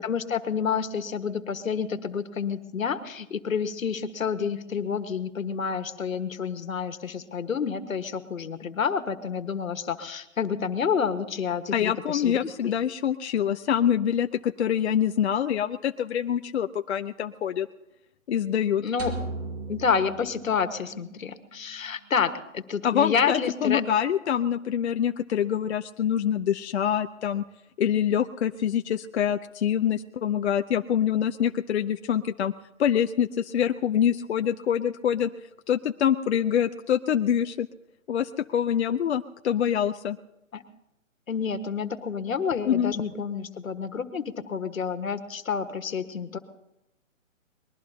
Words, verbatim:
Потому что я понимала, что если я буду последней, то это будет конец дня, и провести еще целый день в тревоге, не понимая, что я ничего не знаю, что сейчас пойду, меня это еще хуже напрягало, поэтому я думала, что как бы там ни было, лучше я А я где-то помню, я посередине. всегда еще учила. Самые билеты, которые я не знала, я вот это время учила, пока они там ходят и сдают. Ну, да, я по ситуации смотрела. Так, э, тут А вам, влияет ли кстати, стресс? помогали там, например, некоторые говорят, что нужно дышать там, или легкая физическая активность помогает. Я помню, у нас некоторые девчонки там по лестнице сверху вниз ходят, ходят, ходят, кто-то там прыгает, кто-то дышит. У вас такого не было? Кто боялся? А, Нет, у меня такого не было, я даже Мгм. не помню, чтобы одногруппники такого делали, но я читала про все эти методы.